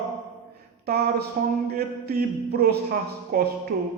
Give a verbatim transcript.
তার সঙ্গে তীব্র শ্বাসকষ্ট।